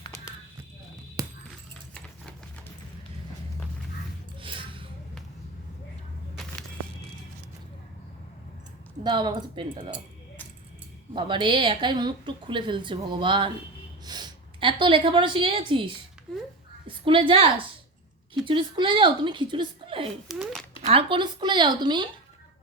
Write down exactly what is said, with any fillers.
দাও আমার কাছে পেনটা দাও। বাবারে একাই মুখ টুক খুলে ফেলছে ভগবান। এত লেখাপড়া শিখে গেছিস? স্কুলে যাস? খিচুড়ি স্কুলে যাও তুমি? খিচুড়ি স্কুলে? আর কোন স্কুলে যাও তুমি?